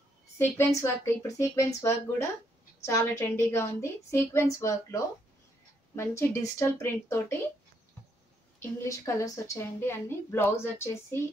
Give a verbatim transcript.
Sequence work, ఇప్పుడు sequence work కూడా చాలా ట్రెండీగా ఉంది. సీక్వెన్స్ వర్క్లో మంచి డిజిటల్ ప్రింట్ తోటి ఇంగ్లీష్ కలర్స్ వచ్చాయండి అన్ని. బ్లౌజ్ వచ్చేసి